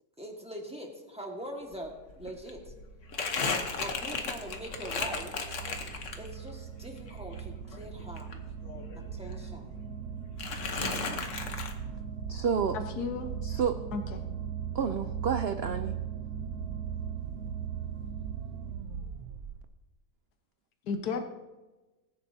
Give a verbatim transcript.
It's legit. Her worries are legit. But you trying to make it right, it's just difficult to get her attention. So, have you? So, okay. Oh no, go ahead, Annie. You get